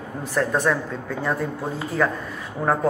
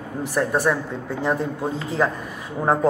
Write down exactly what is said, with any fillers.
da sempre impegnata in politica, una